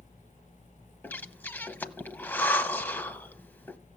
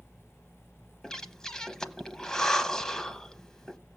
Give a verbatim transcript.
(no speech)